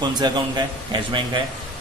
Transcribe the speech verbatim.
कौन सा अकाउंट का है? कैश बैंक का है।